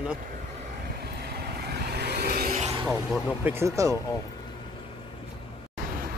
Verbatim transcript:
No. Oh, no, no picking it out. Oh.